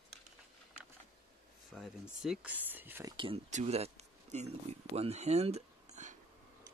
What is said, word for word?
five and six, if I can do that in with one hand.